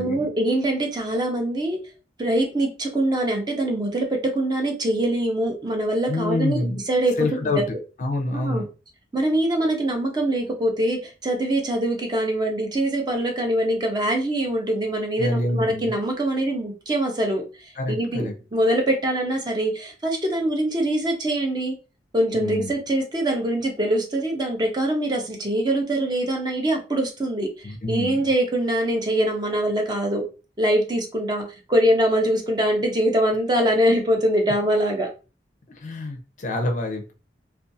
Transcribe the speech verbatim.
ఏంటంటే చాలామంది ప్రయత్నించకుండానే అంటే దాన్ని మొదలుపెట్టకుండానే చెయ్యలేము. మన వల్ల కాదని హ్మ్. డిసైడ్ అయిపోతూ సెల్ఫ్ డౌట్. ఉంటారు. అవును. ఆ! అవును. మన మీద మనకి నమ్మకం లేకపోతే చదివే చదువుకి కానివ్వండి, చేసే పనులకు కానివ్వండి, ఇంకా వాల్యూ ఏముంటుంది? మన మీద నమ్ వాల్యూ మనకి ఉంటుంది. నమ్మకం అనేది ముఖ్యం అసలు. కరెక్ట్. ఏది కరెక్ట్. మొదలుపెట్టాలన్నా సరే, ఫస్ట్ దాని గురించి రీసెర్చ్ చేయండి. కొంచెం హ్మ్. రీసెర్చ్ చేస్తే దాని గురించి తెలుస్తది. దాని ప్రకారం మీరసలు చేయగలుగుతారో లేదో అన్న ఐడియా అప్పుడొస్తుంది. హ్మ్. ఏం చేయకుండా నేను చెయ్యనమ్మా నా వల్ల కాదు. లైట్ తీసుకుంటా, కొరియన్ డ్రామాలు చూసుకుంటా అంటే జీవితం అంతా అలానే అయిపోతుంది డ్రామాలాగా. చాలా బా జెప్